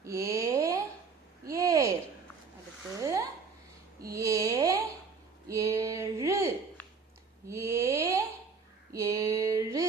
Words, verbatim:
A ஏர். அடுத்து ஏ ஏழு. ஏ ஏழு.